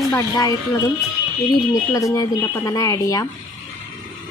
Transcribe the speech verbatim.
ബഡായിട്ടുള്ളതും വിരിഞ്ഞിട്ടുള്ളതും ഞാൻ ഇതിൻ്റെ ഒപ്പം തന്നെ ആഡ് ചെയ്യാം.